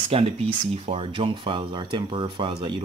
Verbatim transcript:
scan the P C for junk files or temporary files that you